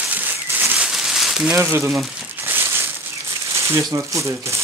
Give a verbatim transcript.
Неожиданно. Интересно, откуда это?